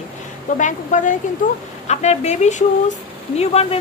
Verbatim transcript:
তো ব্যাংকক বাজারে কিন্তু আপনার বেবি শুজ, নিউবর্ন